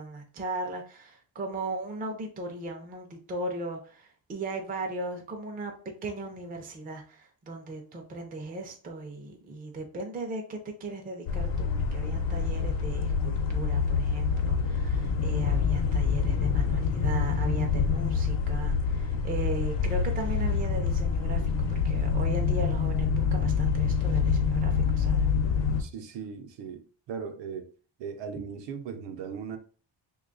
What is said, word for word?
una charla, como una auditoría, un auditorio, y hay varios, como una pequeña universidad donde tú aprendes esto y, y depende de qué te quieres dedicar tú, porque habían talleres de escultura, por ejemplo, eh, habían talleres de manualidad, había de música, eh, creo que también había de diseño gráfico, porque hoy en día los jóvenes buscan bastante esto del diseño gráfico, ¿sabes? Sí, sí, sí, claro. Eh, eh, al inicio pues nos dan una